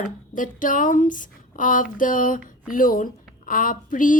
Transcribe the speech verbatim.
the terms of the loan are pre